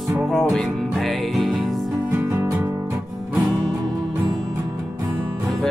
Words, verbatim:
throwing hay.